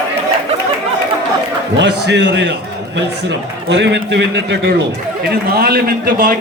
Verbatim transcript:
വാശിയേറിയ മത്സരം ഒരു മിനിറ്റ് പിന്നിട്ടിട്ടുള്ളൂ. ഇനി നാല് മിനിറ്റ് ബാക്കി.